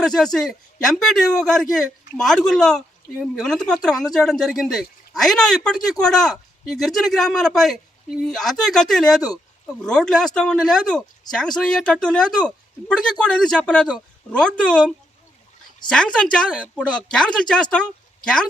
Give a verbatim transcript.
చేసి ఎంపీడీఓ గారికి మాడుగుల్లో వినతి పత్రం అందజేయడం జరిగింది. అయినా ఇప్పటికీ కూడా ఈ గిరిజన గ్రామాలపై ఈ అతి గతి లేదు. రోడ్లు వేస్తామని లేదు, శాంక్షన్ అయ్యేటట్టు లేదు, ఇప్పటికీ కూడా ఇది చెప్పలేదు. రోడ్డు శాంక్షన్ చే ఇప్పుడు క్యాన్సిల్ చేస్తాం, క్యాన్సిల్